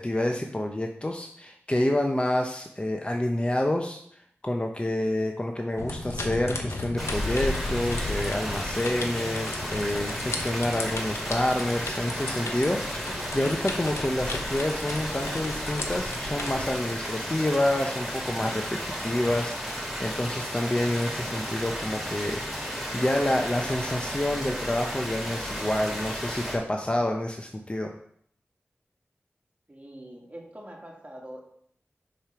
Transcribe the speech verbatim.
actividades y proyectos que iban más eh, alineados con lo que, con lo que me gusta hacer, gestión de proyectos, eh, almacenes, eh, gestionar algunos partners en ese sentido. Y ahorita como que las actividades son un tanto distintas, son más administrativas, un poco más repetitivas, entonces también en ese sentido como que ya la, la sensación del trabajo ya no es igual, no sé si te ha pasado en ese sentido. Sí, esto me ha pasado.